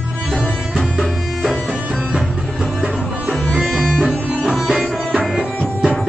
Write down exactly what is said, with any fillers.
(no speech)